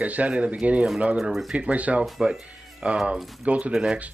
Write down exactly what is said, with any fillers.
I said in the beginning, I'm not going to repeat myself, but um, go to the next